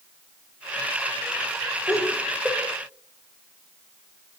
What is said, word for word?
(no speech)